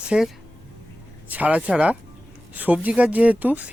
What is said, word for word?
ছাড়া ছাড়া সবজি গাছ যেহেতু